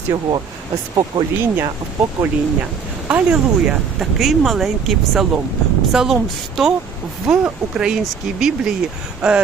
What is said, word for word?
Його з покоління в покоління. Алілуя! Такий маленький псалом. Псалом сто в українській Біблії